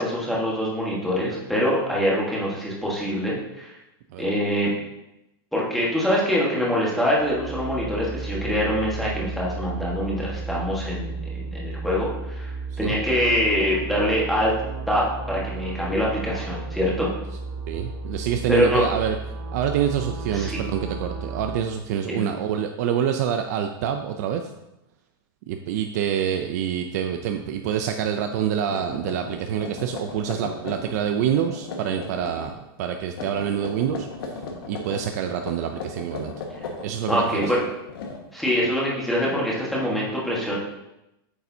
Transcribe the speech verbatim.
es usar los dos monitores, pero hay algo que no sé si es posible. A ver. eh, Porque tú sabes que lo que me molestaba de tener un solo monitor es que si yo quería ver un mensaje que me estabas mandando mientras estábamos en, en- en el juego, tenía Sí. que darle Alt Tab para que me cambie la aplicación, ¿cierto? Sí. Le sigues Pero teniendo que. A no, ver, ahora tienes dos opciones, sí, perdón que te corte. Ahora tienes dos opciones. Una, el- o le, o le vuelves a dar al tab otra vez y, y te, y, te, te- y puedes sacar el ratón de la, de la aplicación en la que estés, o pulsas la, la tecla de Windows para, para, para que te abra el menú de Windows y puedes sacar el ratón de la aplicación igualmente. Eso es lo que ah, ok, tienes. bueno, sí, eso es lo que quisiera hacer porque hasta el momento presiono